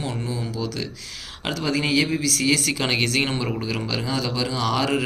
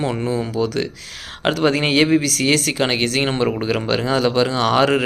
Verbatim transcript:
ஒன்று ஒம்பது. அடுத்து பார்த்தீங்கன்னா ஏபிபிசி ஏசிக்கான கெஸிங் நம்பர் கொடுக்குறேன் பாருங்கள். அதில் பாருங்கள் ஆறு